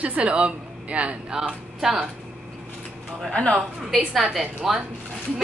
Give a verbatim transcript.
Siya sa loob. Yan. Uh, Tsanga. Okay, ano? Taste natin. One.